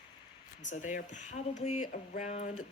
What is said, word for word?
And so they are probably around